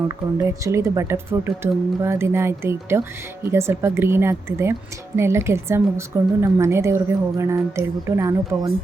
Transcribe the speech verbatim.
ನೋಡಿಕೊಂಡು. ಆ್ಯಕ್ಚುಲಿ ಇದು butter fruit ತುಂಬ ದಿನ ಆಯಿತು ಇಟ್ಟು, ಈಗ ಸ್ವಲ್ಪ ಗ್ರೀನ್ ಆಗ್ತಿದೆ. ಇನ್ನೆಲ್ಲ ಕೆಲಸ ಮುಗಿಸ್ಕೊಂಡು ನಮ್ಮ ಮನೆ ದೇವ್ರಿಗೆ ಹೋಗೋಣ ಅಂತ ಹೇಳ್ಬಿಟ್ಟು ನಾನು ಪವನ್